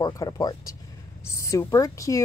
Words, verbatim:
Court. Super cute.